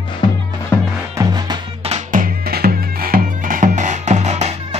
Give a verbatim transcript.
(no speech)